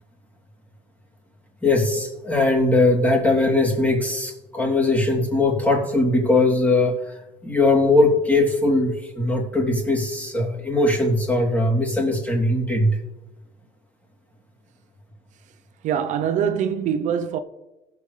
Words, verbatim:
Yes, and uh, that awareness makes conversations more thoughtful because uh, you are more careful not to dismiss uh, emotions or uh, misunderstand intent. Yeah, another thing people